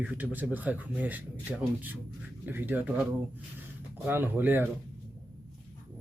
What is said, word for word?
ভিডিঅ' পাছে খাই ঘুমাই আছিলোঁ এতিয়া উঠছোঁ ভিডিঅ'টো আৰু কৰা নহ'লে আৰু